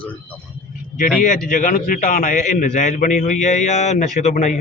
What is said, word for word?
ਜਿਹੜੀ ਅੱਜ ਜਗ੍ਹਾ ਨੂੰ ਤੁਸੀਂ ਢਾਣ ਆਏ ਇਹ ਨਜਾਇਜ਼ ਬਣੀ ਹੋਈ ਹੈ ਜਾਂ ਨਸ਼ੇ ਤੋਂ ਬਣਾਈ